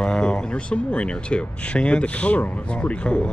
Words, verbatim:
Wow. Oh, and there's some more in there too. Chance but the color on it's pretty cool.